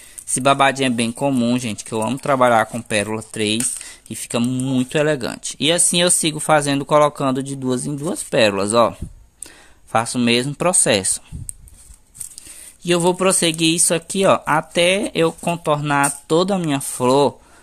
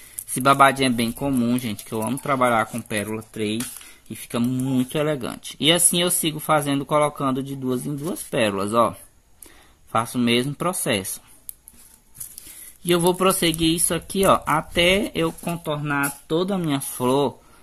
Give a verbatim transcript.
Esse babadinho é bem comum, gente, que eu amo trabalhar com pérola três e fica muito elegante. E assim eu sigo fazendo, colocando de duas em duas pérolas, ó. Faço o mesmo processo. E eu vou prosseguir isso aqui, ó, até eu contornar toda a minha flor